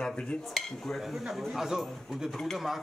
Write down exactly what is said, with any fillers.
Appetit. Also, und der Bruder mag